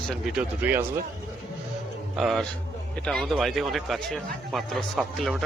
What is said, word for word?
Video দুটোই আসবে। আর এটা আমাদের বাড়ি থেকে অনেক কাছে, মাত্র সাত কিলোমিটার।